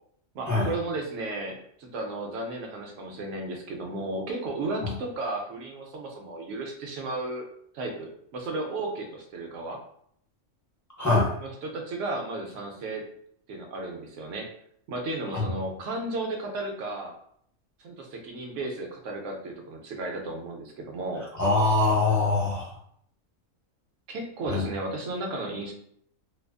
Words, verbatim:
まあ、はい。これもですね、ちょっとあの、残念な話かもしれないんですけども、結構浮気とか不倫をそもそも許してしまうタイプ、まあ、それを OK としてる側はの人たちがまず賛成っていうのがあるんですよね。まあ、っていうのも、その、感情で語るか、ちゃんと責任ベースで語るかっていうところの違いだと思うんですけども、い。あ結構ですね、あ。はい。私の中の印象